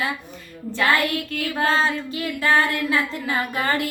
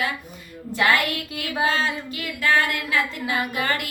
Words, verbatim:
जाई के बाद केदारनाथ नगरी।